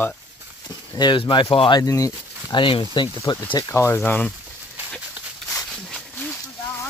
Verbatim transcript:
But it was my fault. I didn't. I didn't even think to put the tick collars on them. You forgot.